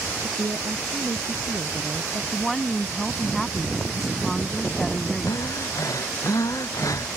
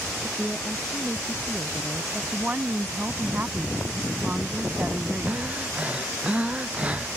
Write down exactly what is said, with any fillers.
If we are asked to make you feel better, step one means health and happiness, as long as you're better regularly.